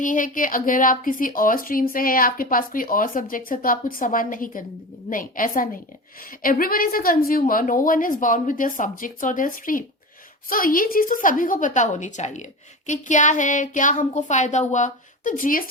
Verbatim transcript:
ये है कि अगर आप किसी और स्ट्रीम से है, आपके पास कोई और सब्जेक्ट है, तो आप कुछ सामान नहीं करेंगे, नहीं, ऐसा नहीं है। Everybody is a consumer, no one is bound with their subjects और देयर स्ट्रीम। सो ये चीज तो सभी को पता होनी चाहिए कि क्या है, क्या हमको फायदा हुआ। तो जीएसटी